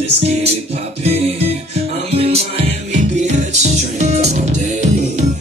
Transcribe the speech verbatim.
Let's get it poppin'. I'm in Miami, bitch. Drink all day.